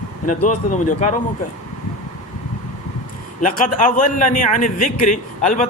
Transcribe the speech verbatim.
हिन दोस्त तो मुंहिंजो कारो मुंहुं कयो। लक़द अज़ल्लनी अन ज़िक्री, अलबत्ता